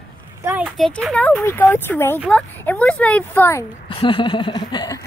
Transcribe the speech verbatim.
Guys, did you know we go to Angler? It was very fun.